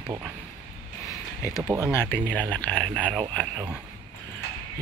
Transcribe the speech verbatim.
po. Ito po ang ating nilalakaran araw-araw.